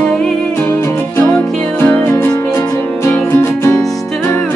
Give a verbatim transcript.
(no speech)